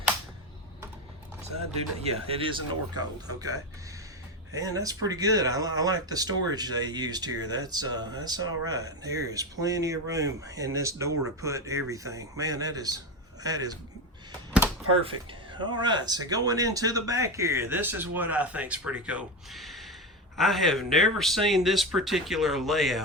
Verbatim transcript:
I do that. Yeah, it is a Norcold. Okay, and that's pretty good. I, I like the storage they used here. That's uh, that's all right. There is plenty of room in this door to put everything. Man, that is that is perfect. All right, so going into the back area, this is what I think is pretty cool. I have never seen this particular layout